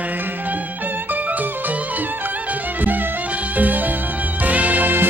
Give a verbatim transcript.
(no speech)